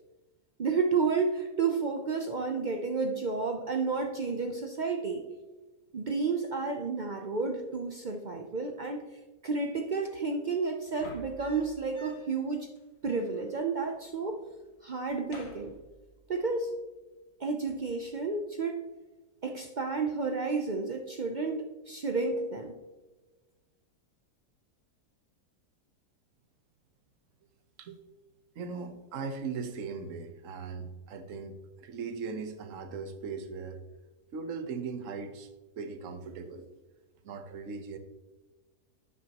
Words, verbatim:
They're told to focus on getting a job and not changing society. Dreams are narrowed to survival, and critical thinking itself becomes like a huge privilege, and that's so heartbreaking because education should expand horizons, it shouldn't shrink them. You know, I feel the same way, and I think religion is another space where feudal thinking hides very comfortable. Not religion.